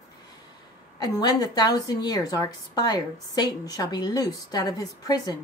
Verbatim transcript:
And when the thousand years are expired, Satan shall be loosed out of his prison